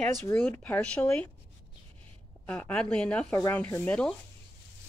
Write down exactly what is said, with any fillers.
has rude partially, uh, oddly enough, around her middle.